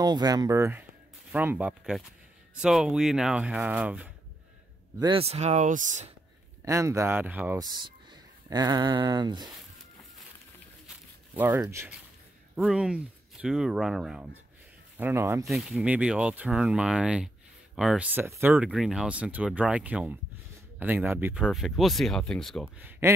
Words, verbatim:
November from Babka. So we now have this house and that house and large room to run around. I don't know, I'm thinking maybe I'll turn my our third greenhouse into a dry kiln. I think that'd be perfect. We'll see how things go. Anyway,